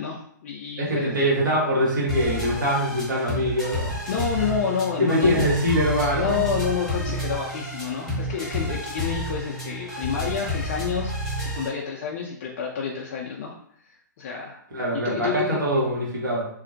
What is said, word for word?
¿no? Y, es que te, te estaba por decir que me estabas insultando a mí, ¿no? No, no, no. ¿Qué me quieres decir, hermano? No, no, no, pensé que era bajísimo, ¿no? Es que, es que aquí en México es este, primaria, seis años, secundaria, tres años y preparatoria, tres años, ¿no? O sea... Claro, claro, acá está todo unificado.